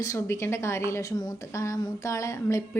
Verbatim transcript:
ശ്രദ്ധിക്കേണ്ട കാര്യമില്ല. പക്ഷെ മൂത്ത മൂത്ത ആളെ നമ്മളെപ്പോഴും